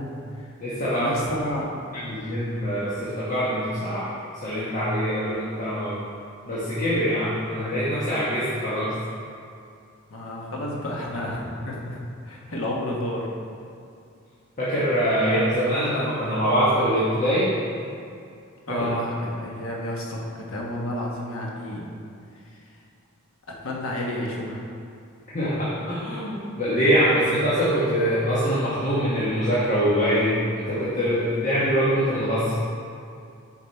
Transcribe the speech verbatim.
Lista basta, diyecek questo gioco non si sa, solitario ولا بس كبر يا عم، انا لقيت نفسي عجزت خلاص. ما خلاص بقى احنا العمر دار. فاكر آه، ايام زمان لما كنا مع بعض في الابتدائي. فاكر. اه كانت ايام يا اسطى، كانت ايام والله العظيم يعني. اتمنى عيالي يعيشوها. ليه يا عم؟ بس انت اصلا كنت اصلا مخنوق من المذاكره وقايل انت كنت بتعمل واجب وانت متغصب.